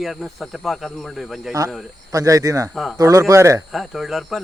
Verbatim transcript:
setup ആക്കാൻ വേണ്ടി പഞ്ചായത്തിന് പഞ്ചായത്തിനാ തൊഴിലുറപ്പുകാരെ തൊഴിലുറപ്പ്